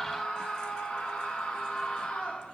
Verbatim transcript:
(no speech)